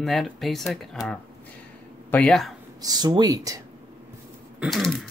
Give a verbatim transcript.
that basic? I don't know. But yeah, sweet.